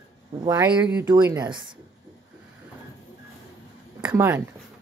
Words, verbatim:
Why are you doing this? Come on.